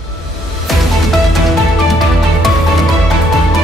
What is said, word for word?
(no speech)